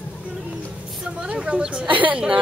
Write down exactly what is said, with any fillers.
Some other relative. No.